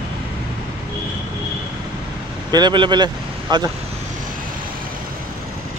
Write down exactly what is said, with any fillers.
पीले पीले पीले आजा।